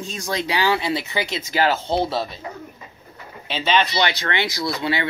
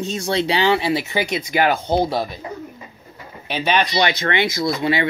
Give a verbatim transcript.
He's laid down and the crickets got a hold of it. And that's why tarantulas, whenever